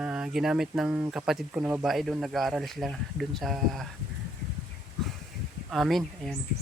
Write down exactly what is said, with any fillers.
uh, ginamit ng kapatid ko na babae doon, nag-aaral sila doon sa amin. Ayan.